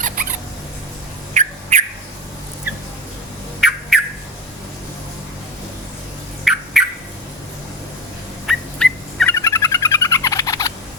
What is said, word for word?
(no speech)